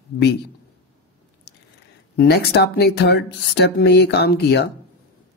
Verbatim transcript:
B. Next आपने third step में ये काम किया